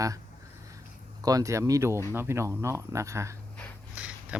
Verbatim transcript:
ก่อนจะมีโดมเนาะพี่น้องเนาะนะคะแต่